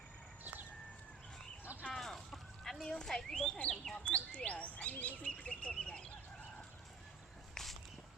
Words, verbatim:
มะพร้าวอันนี้ต้องใส่ที่บดใส่น้ำหอมทันเสียอันนี้ที่เป็นต้นใหญ่